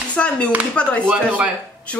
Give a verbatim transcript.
ça, mais on n'est pas dans les situations. Ouais, ouais. Tu vois.